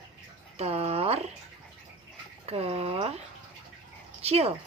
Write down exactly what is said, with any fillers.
terkecil.